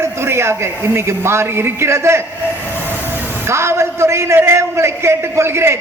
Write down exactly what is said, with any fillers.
துறையாக இன்னைக்கு மாறி இருக்கிறது. காவல்துறையினரே உங்களை கேட்டுக்கொள்கிறேன்,